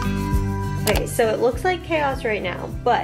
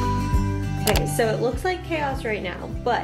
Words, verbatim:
Okay, so it looks like chaos right now, but